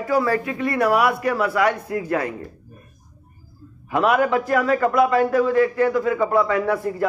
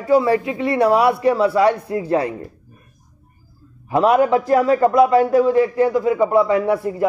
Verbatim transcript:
Automatically नमाज के मसाइल सीख जाएंगे। हमारे बच्चे हमें कपड़ा पहनते हुए देखते हैं तो फिर कपड़ा पहनना सीख जाते हैं।